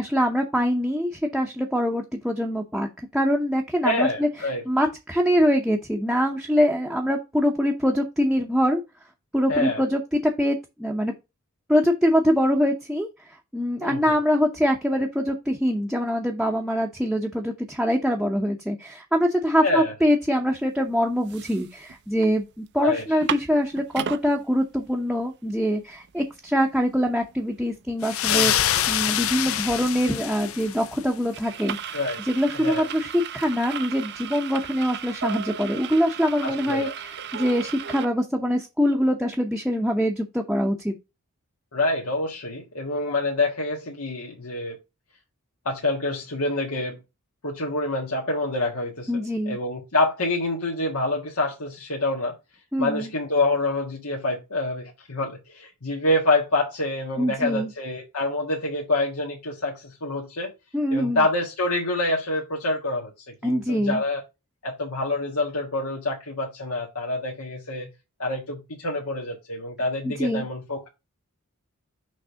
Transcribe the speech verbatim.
আসলে আমরা পাইনি সেটা আসলে পরবর্তী প্রজন্ম পাক। কারণ দেখেন আমরা হ্যাঁ, আসলে রাইট। মাঝখানে রয়ে গেছি। না আসলে অ্যা আমরা পুরোপুরি প্রযুক্তি নির্ভর, পুরোপুরি হ্যাঁ। প্রযুক্তিটা পেয়ে মানে প্রযুক্তির মধ্যে বড় হয়েছি। উম আর হুম, না হুম। আমরা হচ্ছে একেবারে প্রযুক্তিহীন। যেমন আমাদের বাবা-মারা ছিল যে প্রযুক্তি ছাড়াই তারা বড় হয়েছে। আমরা যেহেতু হাফ, হাফ হ্যাঁ। পেয়েছি আমরা আসলে এটার মর্ম বুঝি। যে রাইট। পড়াশোনার বিষয় আসলে কতটা গুরুত্বপূর্ণ যে এক্সট্রা কারিকুলাম এক্টিভিটিস কিংবা আসলে উম বিভিন্ন ধরনের আ যে দক্ষতাগুলো থাকে, রাইট, যেগুলো হ্যাঁ। শুধুমাত্র শিক্ষা না নিজের জীবন গঠনেও আসলে সাহায্য করে। ওগুলো আসলে আমার মনে হয় আসলেই। যে শিক্ষা ব্যবস্থাপনায় স্কুলগুলোতে আসলে বিশেষভাবে যুক্ত করা উচিত। রাইট, অবশ্যই। এবং মানে দেখা গেছে কি যে আজকালকার স্টুডেন্টদেরকে প্রচুর পরিমাণ চাপের মধ্যে রাখা হইতেছে। জি। এবং চাপ থেকে কিন্তু যে ভালো কিছু আসতেছে সেটাও না। হুম, মানুষ হুম। কিন্তু অহরহ জিটিএ ফাইভ আ কি বলে? জিপিএ ফাইভ পাচ্ছে এবং দেখা জি। যাচ্ছে তার মধ্যে থেকে কয়েকজন একটু সাকসেসফুল হচ্ছে হুম, এবং হুম। তাদের স্টোরি গুলাই আসলে প্রচার করা হচ্ছে। আন কিন্তু জি। যারা এত ভালো রেজাল্ট এর পরেও চাকরি পাচ্ছে না, তারা দেখা গেছে তারা একটু পিছনে পড়ে যাচ্ছে এবং তাদের দিকে জি। তেমন ফোকাস